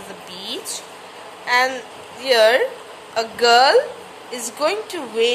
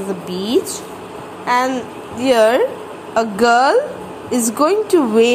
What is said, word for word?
The beach, and here a girl is going to wade